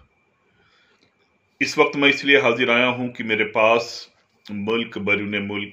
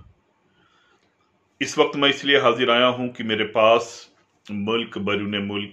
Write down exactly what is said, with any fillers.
इस वक्त मैं इसलिए हाजिर आया हूं कि मेरे पास मुल्क बरूने मुल्क